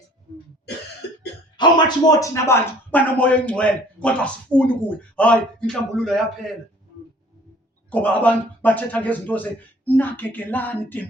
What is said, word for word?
How much more thina abantu banomoya engcwele kodwa sifuni kuye. Hayi inhlambululo yaphela. Ngoba abantu bathetha ngezinto ze nakekelani